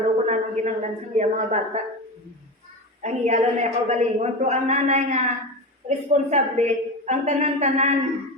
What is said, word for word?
Ano ko na nung ginanglan sa iya mga bata. Ang iyalo na yung kaugalingon. Pero ang nanay nga responsable, ang tanan-tanan